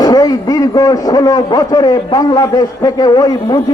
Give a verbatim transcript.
সেই দীর্ঘ ষোলো বছরে বাংলাদেশ থেকে ওই মুজিব